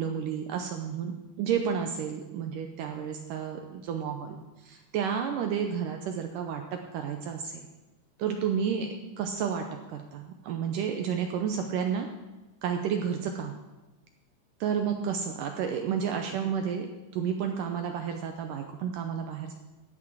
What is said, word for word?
मुलं-मुली असं म्हणून जे पण असेल म्हणजे त्यावेळेसचा जो माहोल, त्यामध्ये घराचं जर का वाटप करायचं असेल, तर तुम्ही कसं वाटप करता? म्हणजे जेणेकरून सगळ्यांना काहीतरी घरचं काम. तर मग कसं? आता ए म्हणजे अशामध्ये तुम्ही पण कामाला बाहेर जाता, बायको पण कामाला बाहेर जाते.